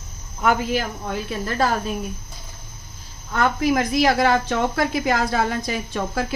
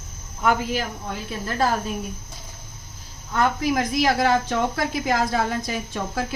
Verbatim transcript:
अब ये हम ऑयल के अंदर डाल देंगे। आपकी मर्ज़ी, अगर आप चॉप करके प्याज डालना चाहें चॉप करके